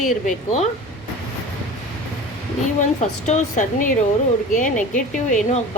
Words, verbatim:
ಇರಬೇಕು. ನೀವೊಂದು ಫಸ್ಟು ಸಣ್ಣ ಇರೋರು ಅವ್ರಿಗೆ ನೆಗೆಟಿವ್ ಏನೂ